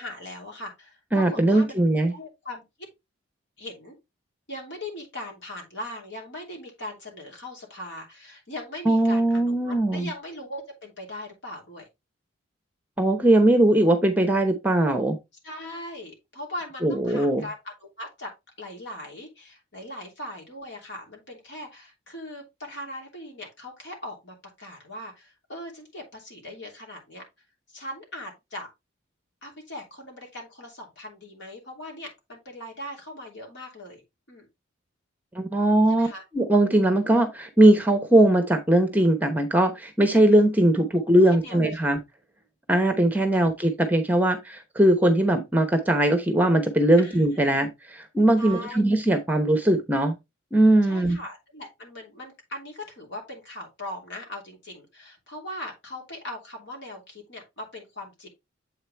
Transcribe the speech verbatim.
หาแล้วอะค่ะ อา เปปราก็ฏวนเรื่อ่งา มจัริงนเปน็นะ แค่ความคิดเห็น ยังไม่ได้มีการผ่านร่าง ยังไม่ได้มีการเสนอเข้าสภา ยังไม่อ๋มีการอนุมัติ และยัอ งไม่รู้ว่าจะเป็นไปได้หรือเปล่าด้วย อ๋อ คือยังไม่รู้อีกว่าเป็นไปได้หรือเปล่า? ใช่ เพราะว่าโมันอ้ต้องผ่านกโฮ ารอนุมัติจากหลาย ๆ หลาย ๆ ฝ่ายด้วยอะค่ะ มันเป็นแค่ คือประธานาธิบดีเนี่ย เขาแค่ออกมาประกาศว่า "เออ ฉันเก็บภาษีได้เยอะขนาดเนี้ย ฉันอาจจะเอาไปแจกคนอเมริกันคนละ สองพัน ดีไหม? เพราะว่าเนี่ยมันเป็นรายได้เข้ามาเยอะมากเลย" อืม อ๋อ ใช่ไหมคะ? เอาจริง ๆ แล้วมันก็มีเค้าโครงมาจากเรื่องจริง แต่มันก็ไม่ใช่เรื่องจริงทุก ๆ เรืเป็น่อแง ใชค่แนไหมคะ? วคิด อา เป็นแค่แนวคิด แต่เพียงแค่ว่า คือคนที่แบบมากระจายก็คิดว่ามันจะเป็นเรื่อองจริงไปแล้ว อืม บาใชงทีมันก็ทำใ่ ห้เสียความรู้สึกเนาะ อืม ใช่ค่ะ นั่นแหละ มันเหมือน มัน อันนี้ก็ถือว่าเป็นข่าวปลอมนะ เอาจริง ๆ เพราะว่าเขาไปเอาคำว่าแนวคิดเนี่ยมาเป็นความจริง